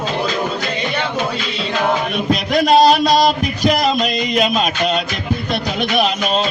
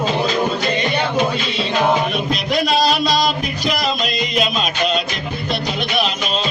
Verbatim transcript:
పెదనాన్న భిక్షమయ్య మాట చెప్పిత తొలగానో